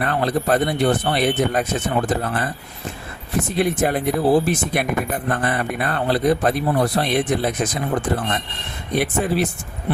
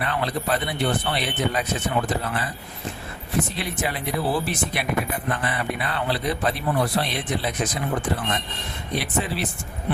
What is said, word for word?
அவங்களுக்கு பதினஞ்சு வருஷம் ஏஜ் ரிலாக்ஸேஷன் கொடுத்துருக்காங்க. ஃபிசிக்கலி சேலஞ்சு ஓபிசி கேண்டிடேட்டாக இருந்தாங்க அப்படின்னா அவங்களுக்கு பதிமூணு வருஷம் ஏஜ் ரிலாக்ஸேஷன் கொடுத்துருக்காங்க. Ex service